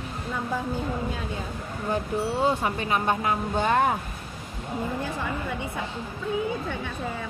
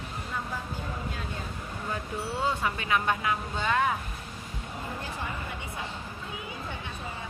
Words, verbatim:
nambah mihunnya dia. Waduh, sampai nambah-nambah. Mihunnya soalnya tadi satu prit, anak saya